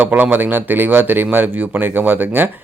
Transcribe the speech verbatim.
அப்போலாம் பார்த்தீங்கன்னா தெளிவாக தெரியுமா ரிவ்யூ பண்ணியிருக்கேன் பார்த்துங்க.